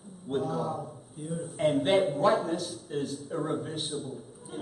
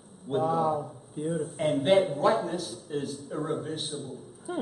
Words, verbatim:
with wow, God. Beautiful. And that rightness is irreversible.